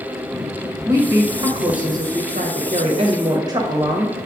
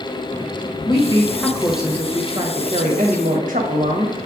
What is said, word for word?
We'd be pack horses if we tried to carry any more truck along.